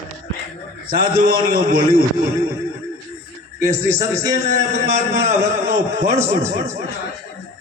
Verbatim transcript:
સાધુઓની બોલી કે શ્રી સત્યનારાયણ પરમાત્માના વ્રતનો ફળ શું છે?